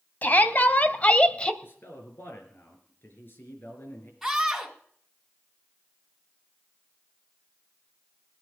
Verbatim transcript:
Ten dollars? Are you kidding? Stella, who bought it now? Did he see Belden and... Ah!